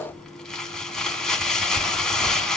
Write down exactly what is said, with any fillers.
(no speech)